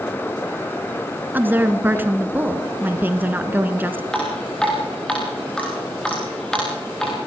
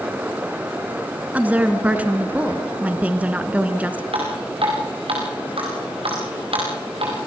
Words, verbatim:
Observe Bertram the Bull when things are not going just